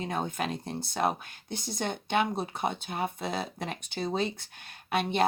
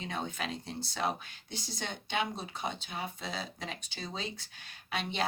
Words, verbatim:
you know, if anything. So this is a damn good card to have for the next two weeks. And yeah,